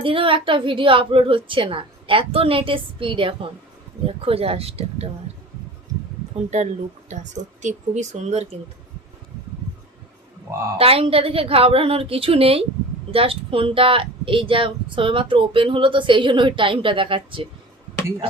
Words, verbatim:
দিনেও একটা video upload হচ্ছে না, এত নেটের স্পিড এখন। দেখো জাস্ট একটা বার ফোনটার লুকটা সত্যি খুবই সুন্দর, কিন্তু টাইমটা দেখে ঘাবড়ানোর কিছু নেই। জাস্ট ফোনটা এই যা সবেমাত্র ওপেন হলো তো সেই জন্য ওই টাইমটা দেখাচ্ছে।